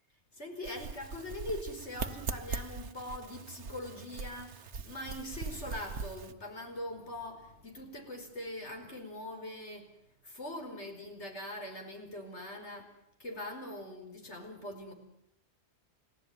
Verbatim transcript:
Senti Erika, cosa ne dici se oggi parliamo un po' di psicologia, ma in senso lato, parlando un po' di tutte queste anche nuove forme di indagare la mente umana che vanno, diciamo, un po' di